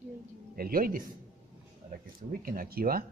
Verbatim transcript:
El yoidis, para que se ubiquen, aquí va.